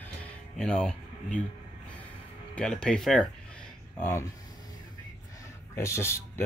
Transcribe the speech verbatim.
you know, you got to pay fair. Um, that's just